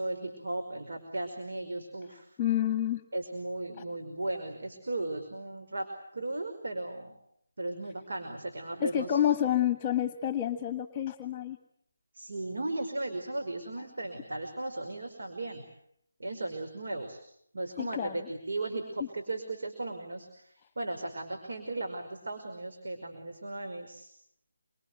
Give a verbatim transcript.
el hip hop, el rap que hacen ellos, uf, Mm, es muy, muy bueno. Es, es crudo, es un rap crudo, pero, pero es muy bacano. O sea, tiene unos es que como ritmos. son, son experiencias lo que dicen ahí. Sí, no, y es que me gusta porque ellos son muy experimentales con los sonidos también. Tienen sonidos nuevos. No es Sí, como el claro. repetitivo, el hip hop que tú escuchas por lo menos, bueno, sacando a Kendrick Lamar de Estados Unidos, que también es uno de mis